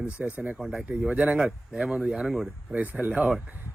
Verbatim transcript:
അഡ്മിനിസ്ട്രേഷനെ contact ചെയ്യുക. യുവജനങ്ങൾ ദയവൊന്ന് ധ്യാനം കൂടി. Praise the Lord.